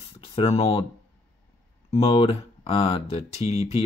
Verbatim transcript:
thermal mode, uh, the T D P